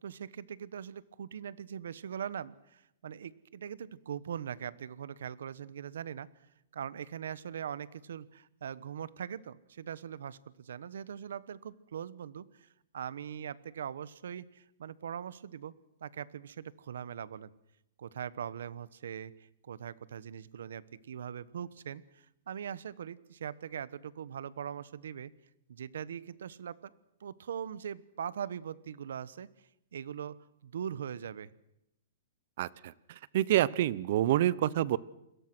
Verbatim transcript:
তো সেক্ষেত্রে কিন্তু আসলে খুঁটিনাটি যে বিষয়গুলো না মানে এ এটা কিন্তু একটু গোপন রাখে। আপনি কখনো খেয়াল করেছেন কিনা জানি না। কারণ এখানে আসলে অনেক কিছুর আ ঘুমট থাকে তো, সেটা আসলে ফাঁস করতে চায় না। যেহেতু আসলে আপনার খুব ক্লোজ বন্ধু, আমি আপনাকে অবশ্যই মানে পরামর্শ দিব, তাকে আপনি বিষয়টা খোলামেলা বলেন। কোথায় প্রবলেম হচ্ছে, কোথায়, কোথায় জিনিসগুলো নিয়ে আপনি কিভাবে ভুগছেন। আমি আশা করি সে আপনাকে এতটুকু ভালো পরামর্শ দিবে, যেটা দিয়ে কিন্তু আসলে আপনার প্রথম যে বাধা বিপত্তিগুলো আছে, এগুলো দূর হয়ে যাবে। আচ্ছা। এই যে আপনি গোমরের কথা বল